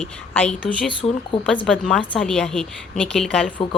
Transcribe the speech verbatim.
आई तुझी सून खूपच बदमाश झाली आहे. निखिल गाल फुगवून